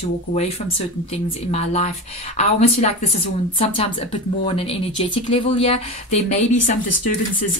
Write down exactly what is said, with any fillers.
to walk away from certain things in my life. I almost feel like this is on sometimes a bit more on an energetic level here. There may be some disturbances